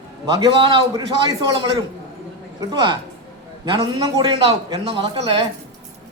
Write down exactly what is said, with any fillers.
ഭാഗ്യവാനാവും, പുരുഷായുസോളം വളരും. കിട്ടുവാ, ഞാനൊന്നും കൂടി ഉണ്ടാവും. എന്നെ മറക്കല്ലേ.